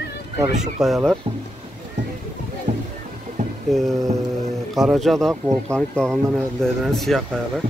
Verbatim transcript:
Tabii şu kayalar e, Karacadağ Volkanik Dağı'ndan elde edilen siyah kayalar.